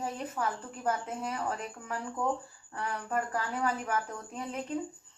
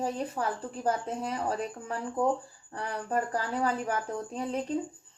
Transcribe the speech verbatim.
ये फालतू की बातें हैं और एक मन को भड़काने वाली बातें होती हैं। लेकिन